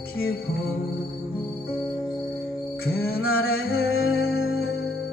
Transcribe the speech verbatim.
기분 그날의